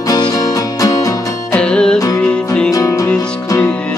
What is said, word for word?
Everything is clear.